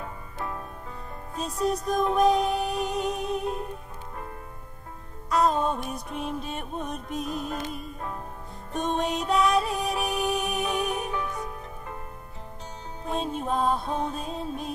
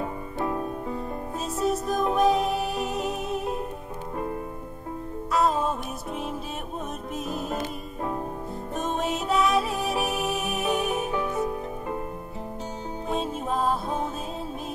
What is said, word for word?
This is the way I always dreamed it would be, the way that it is when you are holding